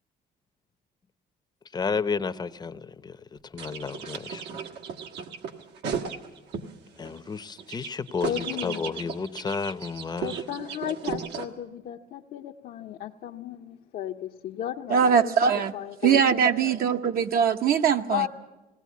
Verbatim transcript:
قراره به یه نفر کم داریم بیایی دوتا ملق بزنیم. امروز دی چه بازی تباهی بود سر اونور. اصلا هر کس بازو بیداد کرد بده پایین، اصلا مهم نیست سایدشی. یارت بیادبی داد و بیداد میدم پایین.